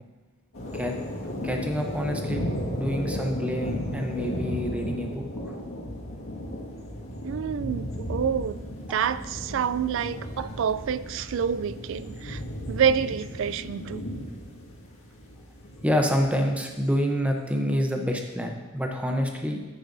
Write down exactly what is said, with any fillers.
Cat- catching up on a sleep, doing some cleaning, and maybe reading a book. Mm, oh, that sound like a perfect slow weekend. Very refreshing too. Yeah, sometimes doing nothing is the best plan, but honestly,